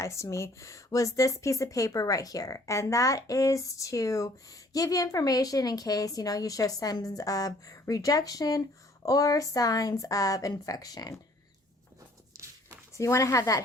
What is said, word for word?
to me was this piece of paper right here. And that is to give you information in case, you know, you show signs of rejection or signs of infection. So you want to have that